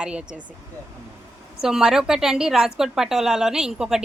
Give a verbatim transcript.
వచ్చేసి. సో మరొకటి అండి, రాజ్కోట్ పటోలాలోనే ఇంకొక